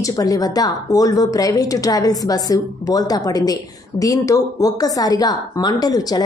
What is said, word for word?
పల్లి వద్ద Volvo private travels bus బోల్తా పడింది. దీంతో ఒక్కసారిగా మంటలు చెల